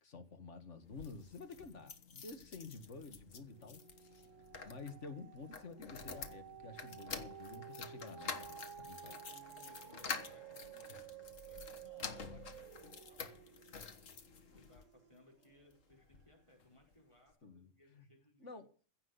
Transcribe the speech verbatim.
que são formados nas dunas, você vai ter que andar. Desde que você entre bug, de bug e tal. Mas tem algum ponto que você vai ter que descer a pé, porque acho que o bug não consegue chegar lá. Não,